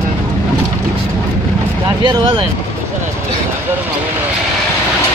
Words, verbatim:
গাভী আর হওয়া যায় না।